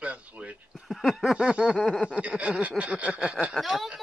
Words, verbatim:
best way. No